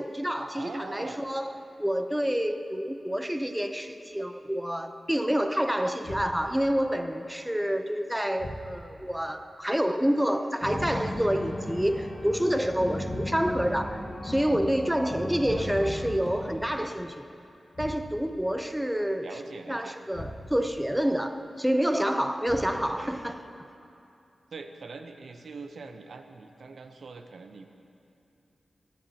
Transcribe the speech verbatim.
你知道，其实坦白说，我对读博士这件事情，我并没有太大的兴趣爱好，因为我本人是就是在呃我还有工作还在工作以及读书的时候，我是读商科的，所以我对赚钱这件事儿是有很大的兴趣。但是读博士实际上是个做学问的，所以没有想好，没有想好。对，可能你也是像你按你刚刚说的，可能你